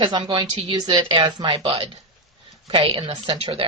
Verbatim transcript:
because I'm going to use it as my bud, okay, in the center there.